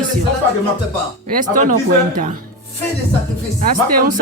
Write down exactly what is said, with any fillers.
Esto no cuenta. Hazte un